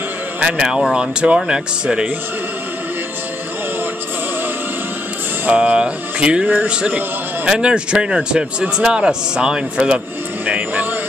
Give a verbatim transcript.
And now we're on to our next city. Uh, Pewter City. And there's trainer tips. It's not a sign for the naming.